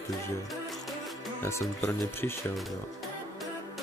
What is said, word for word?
protože já jsem pro ně přišel, jo.